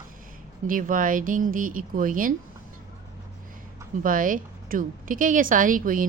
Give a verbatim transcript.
Dividing the equation by two. ठीक है, ये सारी इक्वेशन